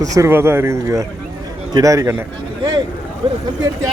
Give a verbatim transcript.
சுறுசுறுப்பாக தான் இருக்குதுங்க கிடாரி கண்ணை.